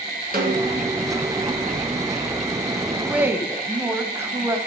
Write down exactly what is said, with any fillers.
Wait, you're cra-